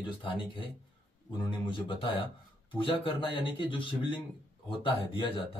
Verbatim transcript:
जो स्थानिक है उन्होंने मुझे बताया, पूजा करना यानी कि जो शिवलिंग होता है, दिया जाता है,